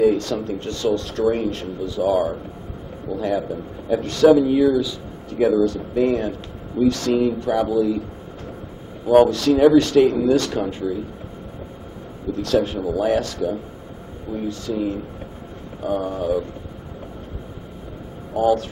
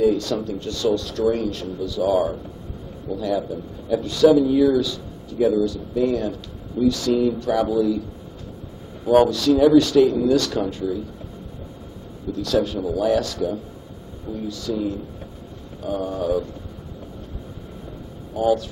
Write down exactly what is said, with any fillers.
Something just so strange and bizarre will happen. After seven years together as a band, we've seen probably, well, we've seen every state in this country, with the exception of Alaska. We've seen uh, all